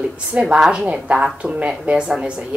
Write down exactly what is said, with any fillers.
sve važne datume vezane za